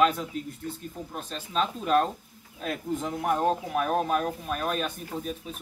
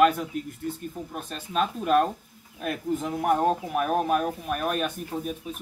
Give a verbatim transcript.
mais antigos dizem que foi um processo natural, é, cruzando maior com maior, maior com maior e assim por diante foi